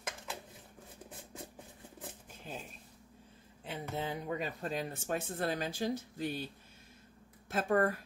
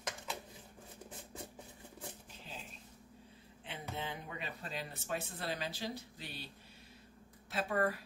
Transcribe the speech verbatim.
Okay. And then we're going to put in the spices that I mentioned, the pepper,